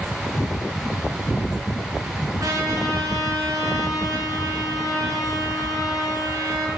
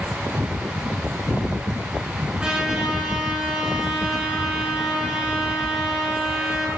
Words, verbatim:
(no speech)